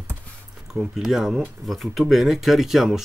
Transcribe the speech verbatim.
compiliamo, va tutto bene, carichiamo